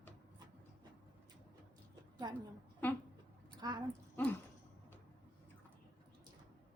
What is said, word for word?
ยันยังขามัน